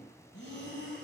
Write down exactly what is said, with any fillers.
(no speech)